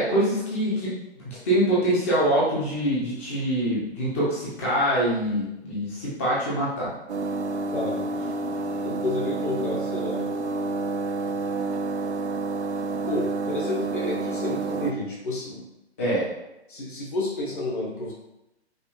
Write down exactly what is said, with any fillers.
Coisas que, que, que tem um potencial alto de, de te de intoxicar e, e se pá te matar. Tá. Depois eu vou colocar o celular. Pô, interessante. É que isso é muito inteligente. Tipo assim. É. Se, se fosse pensando no